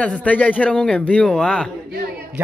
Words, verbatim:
Se está ya hicieron un en vivo, ah.